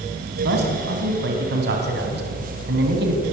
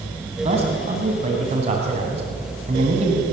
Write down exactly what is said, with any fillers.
That's okay, but it becomes oxidized, and then we can